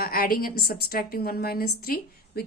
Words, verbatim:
adding and subtracting one minus three, we